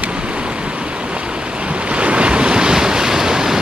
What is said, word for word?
(no speech)